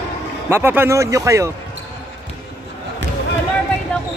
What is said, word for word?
Mapapanood nyo kayo.